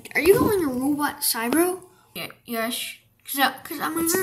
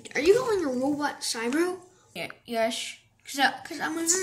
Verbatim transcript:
Are you calling a robot Cybro? Yeah, yes. Cause, I, cause I'm a